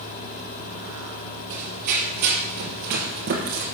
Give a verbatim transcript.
(no speech)